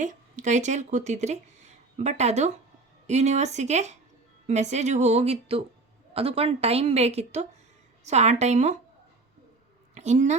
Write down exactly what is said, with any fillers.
ಕೈ ಚೈಲಿ ಕೂತಿದ್ರಿ. ಬಟ್ ಅದು ಯೂನಿವರ್ಸಿಗೆ ಮೆಸೇಜ್ ಹೋಗಿತ್ತು, ಅದಕ್ಕೊಂದು ಟೈಮ್ ಬೇಕಿತ್ತು. ಸೊ ಆ ಟೈಮು ಇನ್ನು